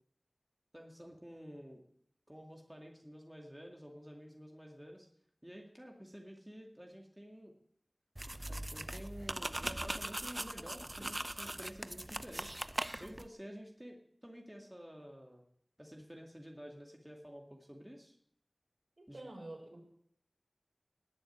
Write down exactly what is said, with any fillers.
Tá conversando com, com alguns parentes meus mais velhos, alguns amigos meus mais velhos. E aí, cara, eu percebi que a gente tem, eu tenho uma troca muito legal, porque a gente tem experiências muito diferentes. Eu e você, a gente tem, também tem essa, essa diferença de idade, né? Você quer falar um pouco sobre isso? De- Então, eu,